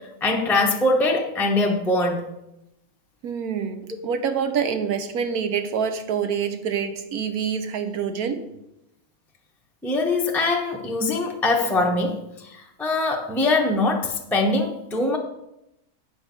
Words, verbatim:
and transported and a bond. Hmm. What about the investment needed for storage, grids, E Vs, hydrogen? Here is I'm using a farming. Uh, we are not spending too much